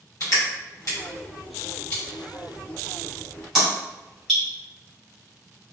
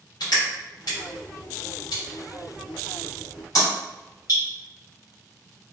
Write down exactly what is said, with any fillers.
(no speech)